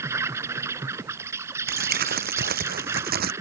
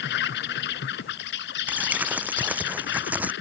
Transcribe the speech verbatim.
(no speech)